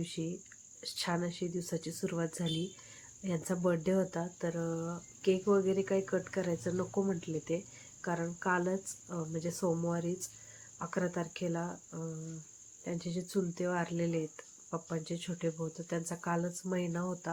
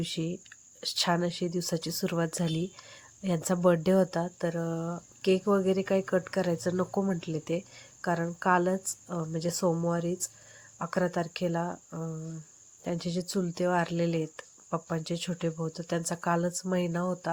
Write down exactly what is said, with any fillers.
दिवशी छान अशी दिवसाची सुरुवात झाली. यांचा बर्थडे होता तर केक वगैरे काही कट करायचं नको म्हटले ते, कारण कालच म्हणजे सोमवारीच अकरा तारखेला त्यांचे जे चुलते वारलेले आहेत पप्पांचे छोटे भाऊ, तर त्यांचा कालच महिना होता.